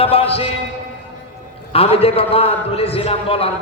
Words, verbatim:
আমি যে কথা তুলেছিলাম বলার